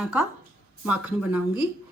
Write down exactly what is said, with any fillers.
का माखन बनाऊंगी।